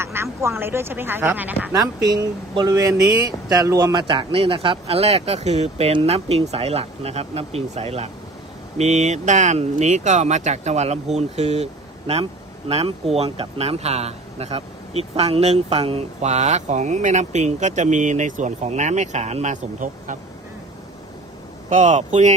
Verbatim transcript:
น้ำกวงอะไรด้วยใช่ไหมคะยังไงนะคะน้ำปิงบริเวณนี้จะรวมมาจากนี่นะครับอันแรกก็คือเป็นน้ำปิงสายหลักนะครับน้ำปิงสายหลักมีด้านนี้ก็มาจากจังหวัดลำพูนคือน้ำน้ำกวงกับน้ำทานะครับอีกฝั่งหนึ่งฝั่งขวาของแม่น้ำปิงก็จะมีในส่วนของน้ำแม่ขานมาสมทบครับก็พูดง่าย